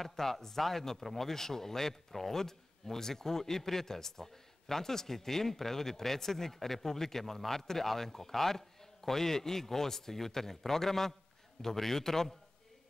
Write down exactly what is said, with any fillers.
marta zajedno promovišu lep provod, muziku i prijateljstvo. Francuski tim predvodi predsjednik Republike Montmartre Alain Coquart, koji je i gost jutarnjeg programa. Dobro jutro.